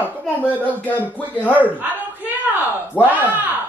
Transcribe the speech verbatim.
Come on, man. That was kind of quick and hurry. I don't care. Why? Stop.